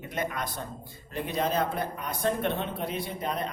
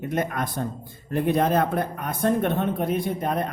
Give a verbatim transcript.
એટલે આસન. એટલે કે જ્યારે આપણે આસન ગ્રહણ કરીએ છીએ ત્યારે